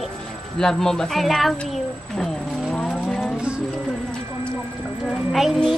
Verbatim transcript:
Love mo ba si Mama? I love you. Aww. I miss